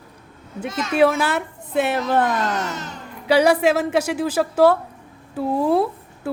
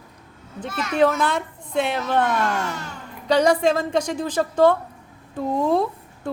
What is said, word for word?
म्हणजे किती होणार सेवन. कळलं सेवन कसे देऊ शकतो टू